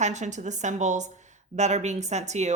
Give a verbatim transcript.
attention to the symbols that are being sent to you.